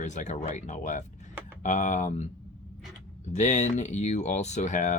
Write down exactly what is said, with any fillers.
There's like a right and a left. Um, then you also have